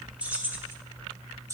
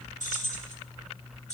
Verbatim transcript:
(no speech)